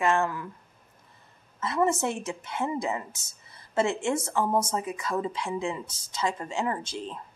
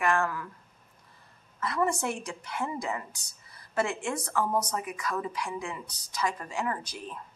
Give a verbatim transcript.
um, I don't want to say dependent, but it is almost like a codependent type of energy.